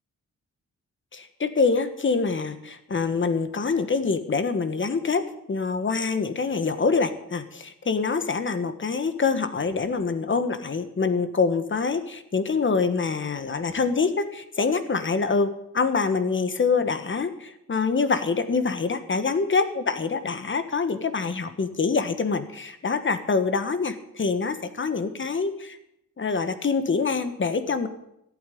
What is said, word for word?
Trước tiên á, khi mà, à, mình có những cái dịp để mà mình gắn kết, ờ, qua những cái ngày giỗ đi bạn, à, thì nó sẽ là một cái cơ hội để mà mình ôn lại, mình cùng với những cái người mà, gọi là, thân thiết đó, sẽ nhắc lại là, ừ, ông bà mình ngày xưa đã, ờ, như vậy đó, như vậy đó, đã gắn kết như vậy đó, đã có những cái bài học gì chỉ dạy cho mình. Đó là từ đó nha, thì nó sẽ có những cái, ờ, gọi là, kim chỉ nam để cho